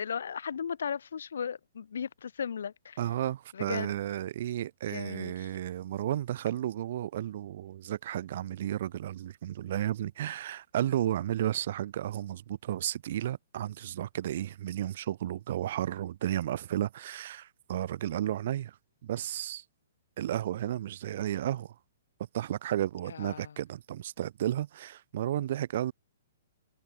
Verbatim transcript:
اللي هو حد ما تعرفوش وبيبتسم لك. اه فا بجد ايه جميل. آه مروان دخل له جوه وقال له ازيك يا حاج عامل ايه؟ الراجل قال له الحمد لله يا ابني. قال له اعمل لي بس يا حاج قهوه مظبوطه بس تقيله، عندي صداع كده ايه من يوم شغل والجو حر والدنيا مقفله. فالراجل قال له عينيا. بس القهوه هنا مش زي اي قهوه، فتح لك حاجه جوه دماغك اه. كده انت مستعد لها. مروان ضحك قال